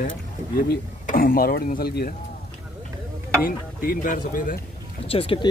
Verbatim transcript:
ये भी मारवाड़ी नस्ल की है। तीन तीन पैर सफेद है। अच्छा, इसके